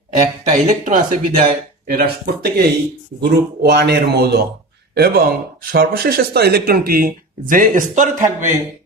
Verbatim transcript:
একটা ইলেকট্রন আছে বিধায় এরা প্রত্যেকেই গ্রুপ ওয়ান এর মৌল এবং সর্বশেষ স্তর ইলেকট্রনটি যে স্তরে থাকবে